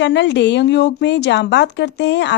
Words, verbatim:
channel day young योग में जहाँ बात करते हैं